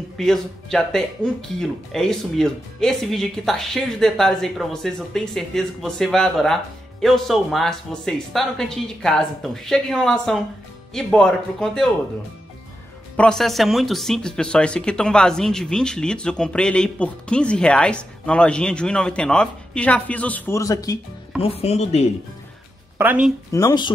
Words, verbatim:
peso de até um quilo, é isso mesmo. Esse vídeo aqui tá cheio de detalhes aí pra vocês, eu tenho certeza que você vai adorar. Eu sou o Márcio, você está no Cantinho de Casa, então chega de enrolação e bora pro conteúdo. O processo é muito simples, pessoal. Esse aqui tá um vasinho de vinte litros, eu comprei ele aí por quinze reais na lojinha de um real e noventa e nove centavos e já fiz os furos aqui no fundo dele. Para mim não sujar